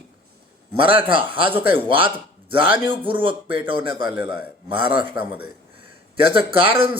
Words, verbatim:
मराठा हा जो काही वाद जाणीवपूर्वक पेटवण्यात आलेला आहे महाराष्ट्रामध्ये, त्याचं कारण